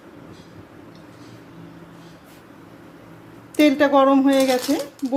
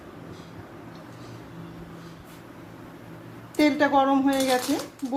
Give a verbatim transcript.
তেলটা গরম হয়ে গেছে।